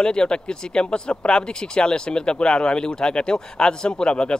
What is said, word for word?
एउटा कृषि क्याम्पस र प्राविधिक शिक्षालय समेतका कुराहरू हामीले उठाएका थियौँ। आजसम्म पुरा भएका